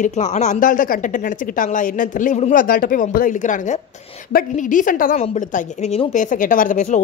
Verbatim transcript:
இருக்கலாம். ஆனால் அந்த ஆள் தான் கண்டென்ட் நினச்சிக்கிட்டாங்களா என்னன்னு தெரியல. இவங்களும் அந்த ஆள்கிட்ட போய் வம்பு தான் இழுக்கிறானுங்க. பட் இன்னைக்கு டீசெண்டாக தான் வம்பு இழுத்தாங்க. இவங்க எதுவும் பேச கெட்ட வார்த்தை பேசல.